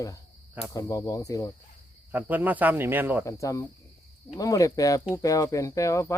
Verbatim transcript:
ครับคันบ่บอกสิรถคันเพิ่นมาซ้ำนี่แม่นรถคันซ้ำมันบ่ได้แปลผู้แปลว่าเป็นแปลว่า